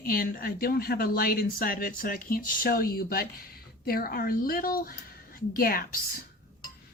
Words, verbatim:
and I don't have a light inside of it, so I can't show you, but there are little gaps